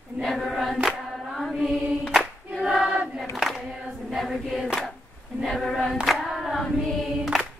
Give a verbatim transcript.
It never runs out on me. Your love never fails, it never gives up. It never runs out on me.